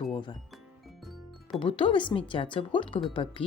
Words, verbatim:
побутове. Побутове сміття – це обгортковий папір,